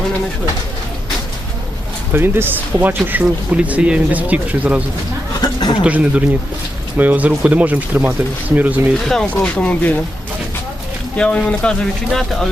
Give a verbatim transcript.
Мене знайшли. Та він десь побачив, що поліція є, він десь втік чи зразу. Ми ж теж не дурні. Ми його за руку не можемо тримати, самі розумієте. Там около автомобіля. Я йому наказую відчиняти, але